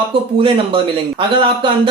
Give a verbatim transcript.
आपको पूरे नंबर मिलेंगे। अगर आपका अंदर